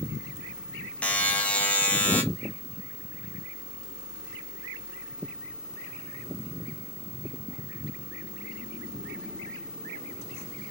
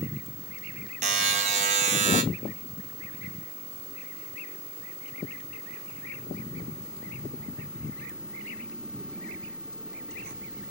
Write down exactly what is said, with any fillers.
(no speech)